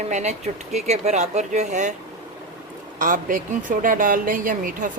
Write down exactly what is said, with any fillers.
मैंने चुटकी के बराबर जो है आप बेकिंग सोडा डाल लें या मीठा